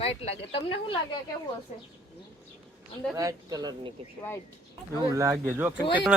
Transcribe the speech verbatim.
white લાગે તમને શું લાગે કેવું હશે અંદર વ્હાઈટ કલર ની કે વ્હાઈટ એવું લાગે જો કે